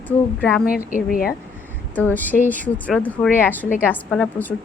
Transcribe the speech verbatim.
তো গ্রামের এরিয়া, তো সেই সূত্র ধরে আসলে গাছপালা প্রচুর